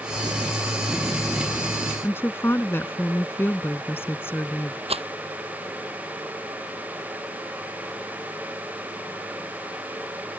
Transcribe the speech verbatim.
I'm so fond of that family field burger, said Sergey.